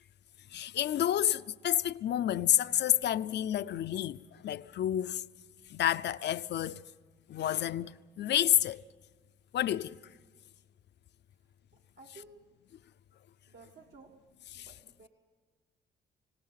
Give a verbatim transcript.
In those specific moments, success can feel like relief, like proof that the effort wasn't wasted. What do you think? I think that's a true. But when